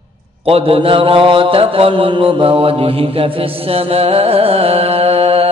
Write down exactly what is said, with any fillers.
قد نرى تقلب وجهك في السماء